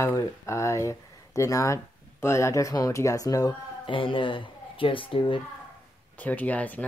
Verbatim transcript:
I, I did not, but I just want to let you guys know, and uh, just do it to let you guys know.